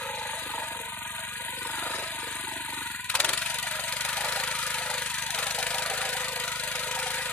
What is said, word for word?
(no speech)